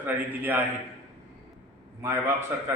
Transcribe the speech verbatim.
तक्रारी दिल्या आहेत. मायबाप सरकार